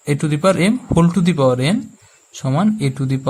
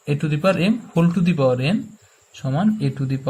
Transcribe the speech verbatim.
a to the power m whole to the power n সমান a to the power